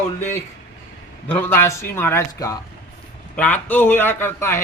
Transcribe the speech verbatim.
उल्लेख ध्रुवदास जी महाराज का प्रातः होया करता है।